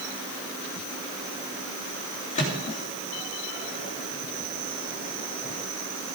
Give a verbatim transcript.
(no speech)